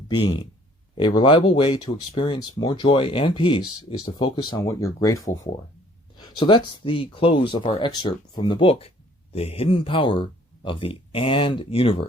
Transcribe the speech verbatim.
being. A reliable way to experience more joy and peace is to focus on what you're grateful for. So that's the close of our excerpt from the book, The Hidden Power of the And Universe.